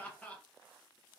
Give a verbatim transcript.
(no speech)